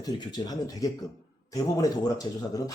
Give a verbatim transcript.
배터리 교체를 하면 되게끔 대부분의 도어락 제조사들은